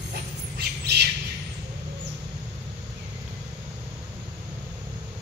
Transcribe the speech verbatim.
(no speech)